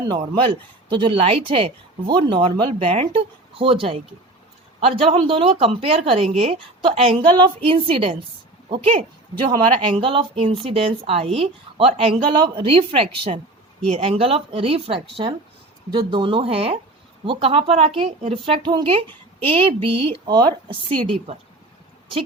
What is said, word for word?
Normal, तो जो light है वो नॉर्मल बेंट हो जाएगी। और जब हम दोनों को कंपेयर करेंगे तो एंगल ऑफ इंसिडेंस, ओके, जो हमारा एंगल ऑफ इंसिडेंस आई और एंगल ऑफ रिफ्रैक्शन, ये एंगल ऑफ रिफ्रैक्शन जो दोनों हैं वो कहाँ पर आके रिफ्रैक्ट होंगे, ए बी और सी डी पर, ठीक।